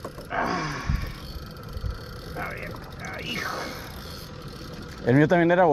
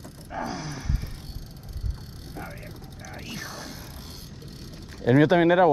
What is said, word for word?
Ah, hijo. El mío también era